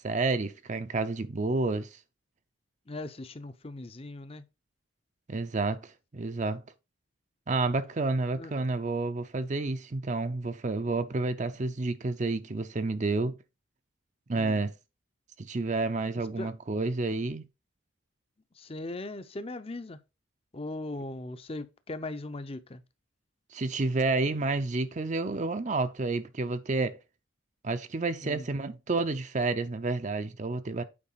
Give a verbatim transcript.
série, ficar em casa de boas. É, assistindo um filmezinho, né? Exato, exato. Ah, bacana, É, bacana. Vou, vou fazer isso então. Vou, fa- vou aproveitar essas dicas aí que você me deu. É, hum. se tiver mais alguma Espe- coisa aí. Você você me avisa. Ou você quer mais uma dica? Se tiver aí mais dicas, eu, eu anoto aí, porque eu vou ter. Acho que vai ser a Hum. semana toda de férias, na verdade. Então eu vou ter